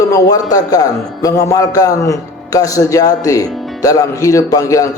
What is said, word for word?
mewartakan, mengamalkan kasih sejati dalam hidup panggilan